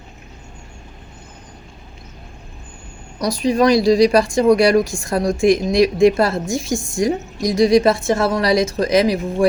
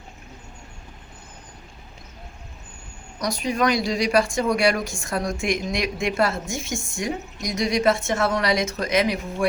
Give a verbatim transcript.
En suivant, il devait partir au galop qui sera noté départ difficile. Il devait partir avant la lettre M et vous voyez